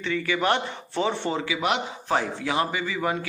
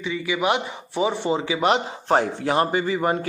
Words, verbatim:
three के बाद four, four के बाद फाइव, यहाँ पे भी वन के